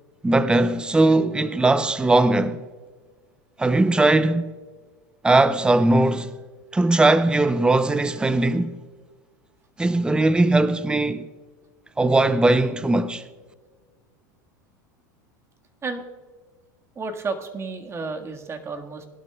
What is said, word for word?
Better, so it lasts longer. Have you tried apps or notes to track your grocery spending? It really helps me avoid buying too much. And what shocks me uh, is that almost